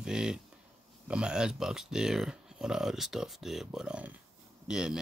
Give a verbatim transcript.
vid. Got my Xbox there, all that other stuff there, but um, yeah, man.